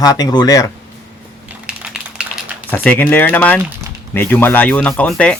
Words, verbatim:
ating ruler. Sa second layer naman, medyo malayo ng kaunti.